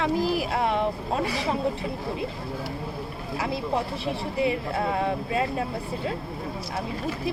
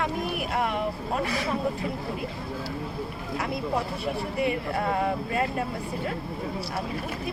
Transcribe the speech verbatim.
আমি অনেক সংগঠন করি, আমি পথ শিশুদের ব্র্যান্ড অ্যাম্বাসেডর, আমি বুদ্ধি